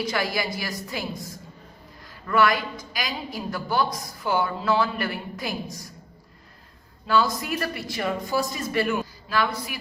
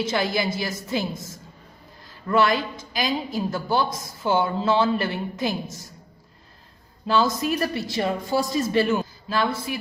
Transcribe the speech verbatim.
H I N G S things. Write N in the box for non-living things. Now see the picture. First is balloon. Now see